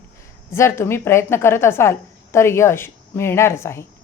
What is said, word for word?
जर तुम्ही प्रयत्न करत असाल तर यश मिळणारच आहे.